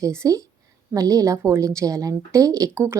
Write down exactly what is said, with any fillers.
చేసి మళ్ళీ ఇలా ఫోల్డింగ్ చేయాలంటే ఎక్కువ